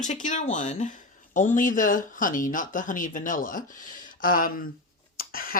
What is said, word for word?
particular one, only the honey, not the honey vanilla, um,